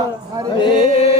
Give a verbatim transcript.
हरे